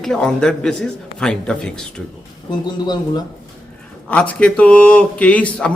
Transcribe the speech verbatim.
On that basis ফাইনটা fixed হইব। কোন কোন দোকানগুলা আজকে তো কেস